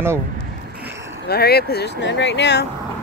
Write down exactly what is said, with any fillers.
No. Well, hurry up because there's none right now.